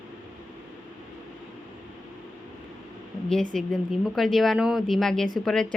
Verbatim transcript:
gas એકદમ ધીમો કરી દેવાનો, ધીમા ગેસ ઉપર જ